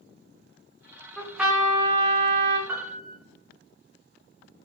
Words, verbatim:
(no speech)